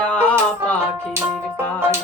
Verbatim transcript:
পাখির পাই